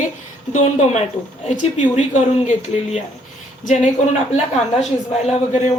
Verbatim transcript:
दोन टोमॅटो याची प्युरी करून घेतलेली आहे, जेणेकरून आपला कांदा शिजवायला वगैरे